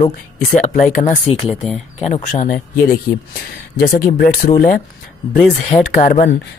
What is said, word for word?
लोग इसे अप्लाई करना सीख लेते हैं। क्या नुकसान है ये देखिए, जैसा कि ब्रेट्स रूल है, ब्रिज हेड कार्बन